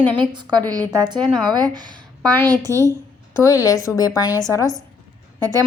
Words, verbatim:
ને મિક્સ કરી લીધા છે ને હવે પાણીથી ધોઈ લેશું બે પાણી સરસ ને તેમાં